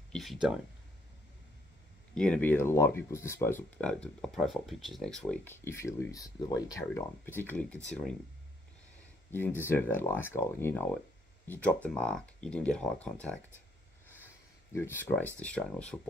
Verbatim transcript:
if you don't. You're going to be at a lot of people's disposal uh, profile pictures next week if you lose the way you carried on, particularly considering you didn't deserve that last goal and you know it. You dropped the mark, you didn't get high contact. You're a disgrace to Australian rules football.